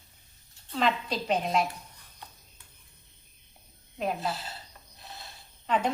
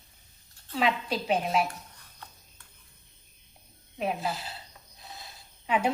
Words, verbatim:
മത്തിപ്പെരളൻ ഇത് കണ്ടോ, അതും